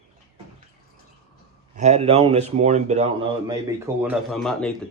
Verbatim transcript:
Had it on this morning, but I don't know, it may be cool enough. I might need to